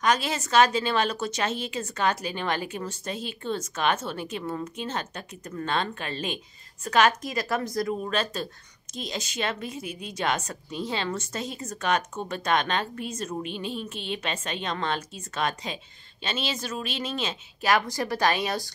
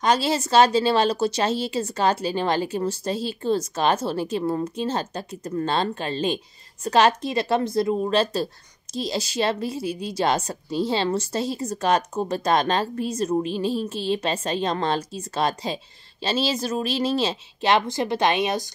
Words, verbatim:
आगे है ज़कात देने वालों को चाहिए कि ज़कात लेने वाले के मुस्तहिक को ज़कात होने के मुमकिन हद तक इत्मीनान कर लें। ज़कात की रकम ज़रूरत की अशिया भी खरीदी जा सकती हैं। मुस्तहिक ज़कात को बताना भी ज़रूरी नहीं कि ये पैसा या माल की ज़कात है, यानी ये ज़रूरी नहीं है कि आप उसे बताएं या उस